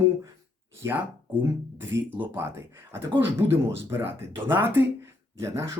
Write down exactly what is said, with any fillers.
Я, кум, дві лопати. А також будемо збирати донати для нашого